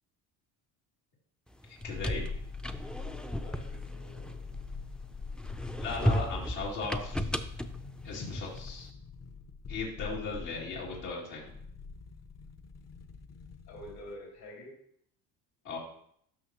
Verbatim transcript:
كده ايه؟ لا لا لا، انا مش عاوز اعرف اسم شخص. ايه الدولة اللي هي اول دولة بتهاجم؟ أول دولة بتهاجم. اه.